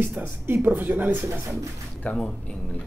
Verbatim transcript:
y profesionales en la salud. Estamos en el